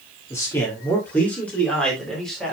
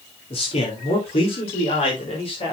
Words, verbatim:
the skin, more pleasing to the eye than any satin.